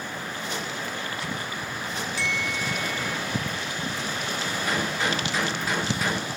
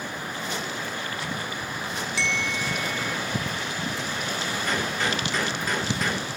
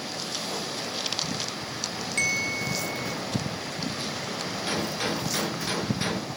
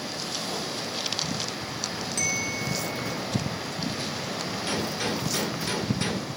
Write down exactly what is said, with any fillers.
(no speech)